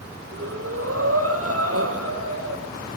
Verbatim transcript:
(no speech)